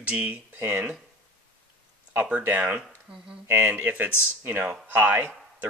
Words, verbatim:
D pin, up or down, mm-hmm. and if it's, you know, high, the